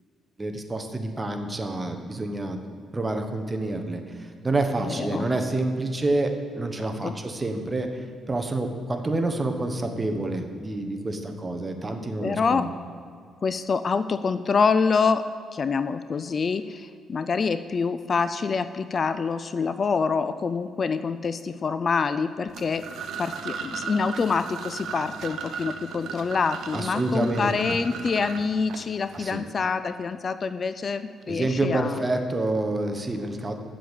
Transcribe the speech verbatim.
Le risposte di pancia bisogna provare a contenerle. Non è facile, non è semplice, non ce la Sì. faccio sempre, però sono quantomeno sono consapevole di di questa cosa e tanti non lo sono. Però questo autocontrollo, chiamiamolo così, magari è più facile applicarlo sul lavoro o comunque nei contesti formali perché parti in automatico si parte un pochino più controllati, ma con Assolutamente. parenti e amici, la Sì. fidanzata, il fidanzato invece Esempio riesci a perfetto, sì, nel ca